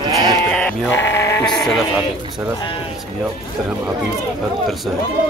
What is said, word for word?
مية وستة آلاف عظيم، ستة آلاف وثلاثمية درهم عظيم هاد الدرس هذا.